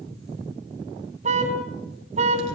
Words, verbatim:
(no speech)